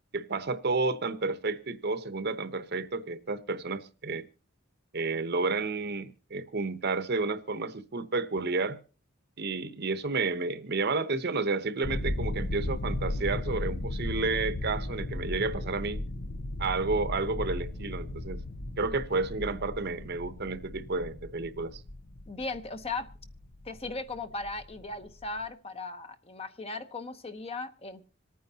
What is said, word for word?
que pasa todo tan perfecto y todo se junta tan perfecto que estas personas eh, eh, logran eh, juntarse de una forma así full peculiar y, y eso me, me, me llama la atención, o sea, simplemente como que empiezo a fantasear sobre un posible caso en el que me llegue a pasar a mí algo, algo por el estilo, entonces creo que por eso en gran parte me, me gustan este tipo de, de películas. Bien, te- o sea, te sirve como para idealizar, para imaginar cómo sería en